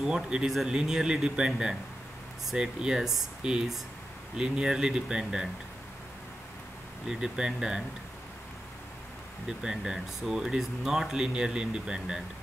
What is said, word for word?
what? It is a linearly dependent. Set S is linearly dependent. Dependent. Dependent. So it is not linearly independent.